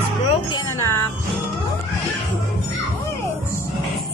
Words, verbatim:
It's broken, anak.